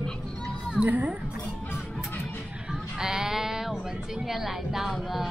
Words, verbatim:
哎，我们今天来到了